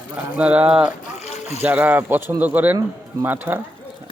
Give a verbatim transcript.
আপনারা যারা পছন্দ করেন মাঠা